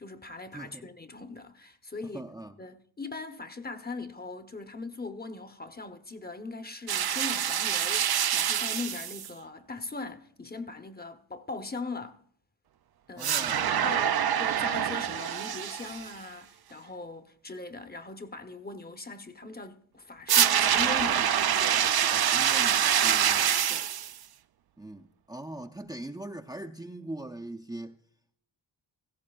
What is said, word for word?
就是爬来爬去的那种的。所以，嗯嗯，呃，一般法式大餐里头，就是他们做蜗牛，好像我记得应该是先用黄油，然后再弄点儿那个大蒜，你先把那个爆爆香了。嗯，然后要加一些什么迷迭香啊，然后之类的，然后就把那蜗牛下去，他们叫法式焗蜗牛，对法式蜗牛，对对对，对，嗯，哦，它等于说是还是经过了一些